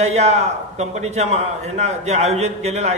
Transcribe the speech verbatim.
या कंपनीच्या ह्यांना जे आयोजित केलेलं आहे